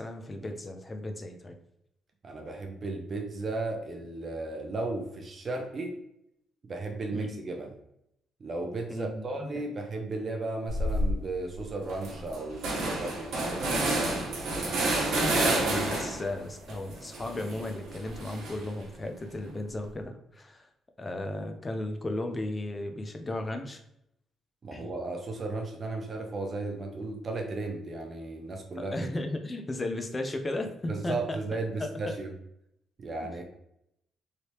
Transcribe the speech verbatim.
مثلا في البيتزا بتحب بيتزا ايه طيب؟ انا بحب البيتزا ال- لو في الشرقي بحب الميكس مم. جبن. لو بيتزا مم. ايطالي بحب اللي هي بقى مثلا بصوص الرانش او صوص الباربيكيو كده. الناس او اصحابي عموما اللي اتكلمت معاهم كلهم في حته البيتزا وكده، آه كان كلهم بي بيشجعوا الرانش. ما هو صوص الرانش ده انا مش عارف، هو زي ما تقول طالع ترند، يعني الناس كلها بقت. زي البيستاشيو كده. بالظبط زي البيستاشيو يعني.